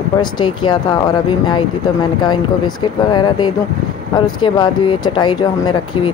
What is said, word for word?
ऊपर स्टे किया था और अभी मैं आई थी तो मैंने कहा इनको बिस्किट वगैरह दे दूँ। और उसके बाद ये चटाई जो हमने रखी हुई